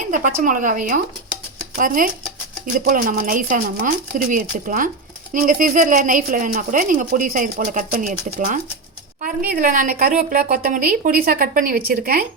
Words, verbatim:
இந்த பச்சை மிளகாவையும் பாருங்கள் இது போல் நம்ம நைஸாக நம்ம துருவி எடுத்துக்கலாம். நீங்கள் சிசரில் நைஃப்பில் வேணால் கூட நீங்கள் பொடிசாக இது போல் கட் பண்ணி எடுத்துக்கலாம். பாருங்கள் இதில் நான் கருவேப்பிலை கொத்தமல்லி பொடிசாக கட் பண்ணி வச்சுருக்கேன்.